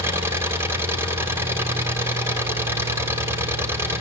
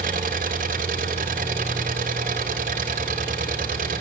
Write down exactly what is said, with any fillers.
(no speech)